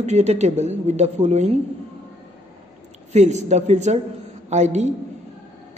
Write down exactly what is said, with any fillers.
Create a table with the following fields. The fields are I D,